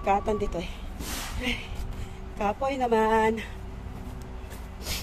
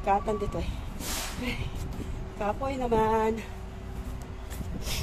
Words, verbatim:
Katan dito eh. Kapoy naman.